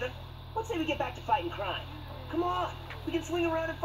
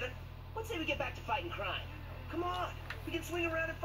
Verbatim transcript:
Let's say we get back to fighting crime. Come on, we can swing around and